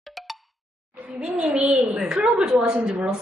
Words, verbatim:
비비님이 네. 클럽을 좋아하시는지 몰랐어요.